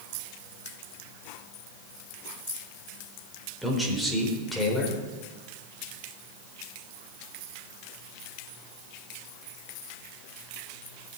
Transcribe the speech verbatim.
Don't you see, Taylor?